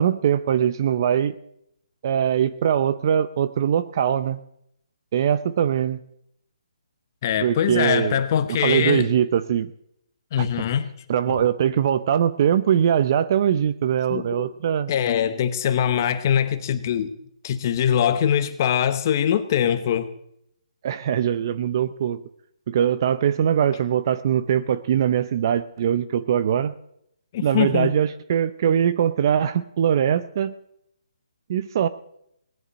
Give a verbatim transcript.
Não tempo, a gente não vai é, ir para outra outro local, né? Tem essa também, né? É, pois é, até Porque eu falei do porque. Egito, assim, Uhum. pra, vo- eu tenho que voltar no tempo e viajar até o Egito, né? É outra. É, tem que ser uma máquina que te, que te desloque no espaço e no tempo. É, já, já mudou um pouco. Porque eu tava pensando agora, se eu voltasse no tempo aqui na minha cidade, de onde que eu tô agora, na verdade eu acho que eu, que eu ia encontrar floresta e só.